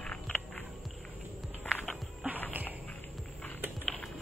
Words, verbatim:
Okay.